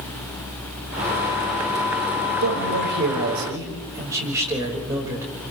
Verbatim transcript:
Don't look here, Leslie. And she stared at Mildred.